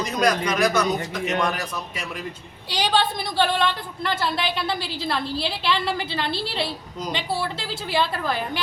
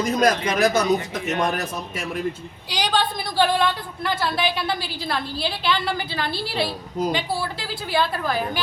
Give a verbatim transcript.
ਉਹਦੀ ਹਮਾਇਤ ਕਰ ਰਿਹਾ, ਤੁਹਾਨੂੰ ਧੱਕੇ ਮਾਰ ਰਿਹਾ ਸਭ ਕੈਮਰੇ ਵਿੱਚ। ਇਹ ਬਸ ਮੈਨੂੰ ਗਲੋਂ ਲਾ ਕੇ ਸੁੱਟਣਾ ਚਾਹੁੰਦਾ ਹੈ, ਕਹਿੰਦਾ ਮੇਰੀ ਜਨਾਨੀ ਨਹੀਂ, ਇਹਦੇ ਕਹਿਣ ਨਾਲ ਮੈਂ ਜਨਾਨੀ ਨਹੀਂ ਰਹੀ, ਮੈਂ ਕੋਰਟ ਦੇ ਵਿੱਚ ਵਿਆਹ ਕਰਵਾਇਆ।